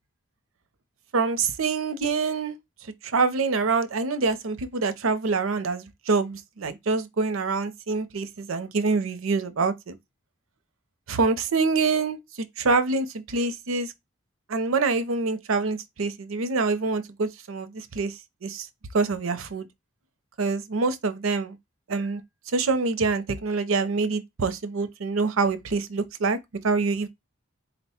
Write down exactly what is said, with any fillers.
From singing to traveling around. I know there are some people that travel around as jobs, like just going around seeing places and giving reviews about it. From singing to traveling to places, and when I even mean traveling to places, the reason I even want to go to some of these places is because of their food. Because most of them, um, social media and technology have made it possible to know how a place looks like without you